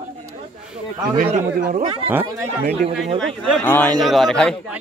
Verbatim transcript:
Mentee मती मरको? हाँ? Mentee मती मरको? हाँ, इन्हें गरे खाई।